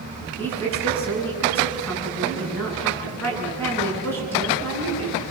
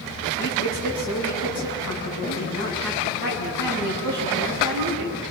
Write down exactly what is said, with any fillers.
It looks so comfortable to not have to fight with family push.